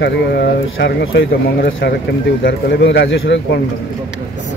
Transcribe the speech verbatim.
sir ସାର୍ଙ୍କ ସହିତ Mangaraj sir କେମିତି ଉଦ୍ଧାର କଲେ ଏବଂ ରାଜେଶ୍ୱର କ'ଣ